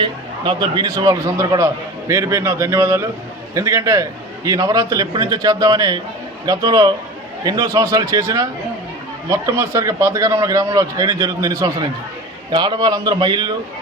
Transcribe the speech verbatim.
నాతో బీనిస వాళ్ళందరూ కూడా పేరు పేరు నా ధన్యవాదాలు. ఎందుకంటే ఈ నవరాత్రులు ఎప్పటి నుంచో చేద్దామని గతంలో ఎన్నో సంవత్సరాలు చేసినా మొట్టమొదటిసారిగా పాతకాలంలో గ్రామంలో చేయడం జరుగుతుంది ఎన్ని సంవత్సరాల నుంచి. ఆడవాళ్ళందరూ మహిళలు